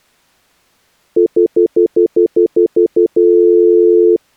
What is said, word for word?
(no speech)